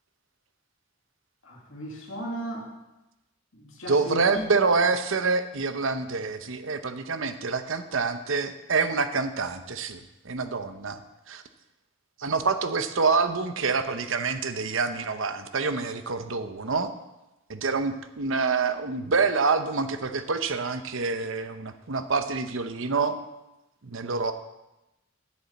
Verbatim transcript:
Mi suona Justin Bieber. Dovrebbero essere irlandesi e praticamente la cantante è una cantante, sì, è una donna. Hanno fatto questo album che era praticamente degli anni novanta, io me ne ricordo uno, ed era un, un- un bel album anche perché poi c'era anche una, una parte di violino nel loro